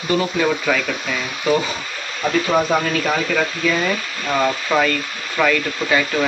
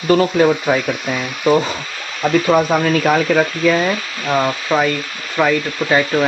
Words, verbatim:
दोनों flavour try करते हैं। तो अभी थोड़ा सा हमने निकाल के रख लिया है फ्राई फ्राइड पोटैटो